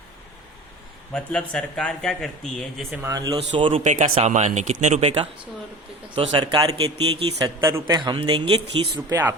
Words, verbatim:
मतलब सरकार क्या करती है, जैसे मान लो सौ रुपए का सामान है, कितने रुपए का? सौ रुपए का। तो सरकार कहती है कि सत्तर रुपए हम देंगे, तीस रुपए आप